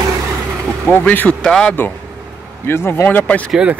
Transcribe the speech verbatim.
O povo vem chutado e eles não vão olhar pra esquerda.